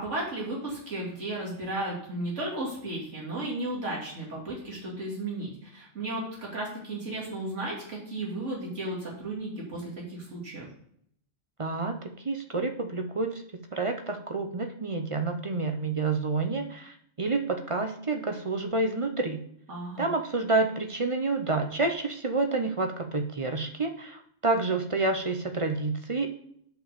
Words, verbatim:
Бывают ли выпуски, где разбирают не только успехи, но и неудачные попытки что-то изменить? Мне вот как раз-таки интересно узнать, какие выводы делают сотрудники после таких случаев. Да, такие истории публикуют в спецпроектах крупных медиа, например, «Медиазоне» или в подкасте «Госслужба изнутри». Там Ага. обсуждают причины неудач. Чаще всего это нехватка поддержки, также устоявшиеся традиции